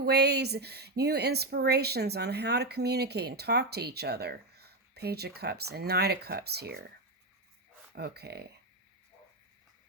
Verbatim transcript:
ways, new inspirations on how to communicate and talk to each other. Page of Cups and Knight of Cups here. Okay.